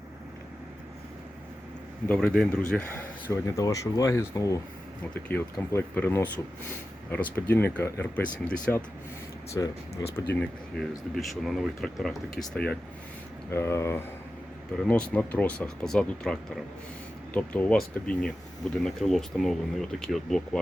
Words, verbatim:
Добрий день, друзі! Сьогодні до вашої уваги знову отакий от комплект переносу розподільника ар пі сімдесят. Це розподільник, здебільшого на нових тракторах такі стоять. Перенос на тросах позаду трактора. Тобто у вас в кабіні буде на крило встановлений отакий от блок